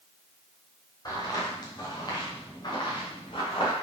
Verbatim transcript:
(no speech)